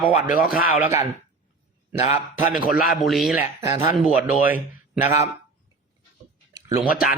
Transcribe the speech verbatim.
ประวัติโดยคร่าวๆแล้วกันนะครับท่านเป็นคนราชบุรีนี่แหละท่านบวชโดยนะครับหลวงพ่อจันทร์